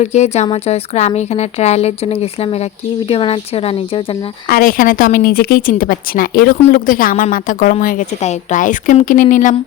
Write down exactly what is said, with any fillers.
গিয়ে জামা চয়েস করে আমি এখানে ট্রায়ালের জন্য গেছিলাম। এরা কি ভিডিও বানাচ্ছে ওরা নিজেও জানে না, আর এখানে তো আমি নিজেকেই চিনতে পারছি না। এরকম লোক দেখে আমার মাথা গরম হয়ে গেছে, তাই একটু আইসক্রিম কিনে নিলাম।